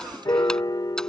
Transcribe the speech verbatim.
(no speech)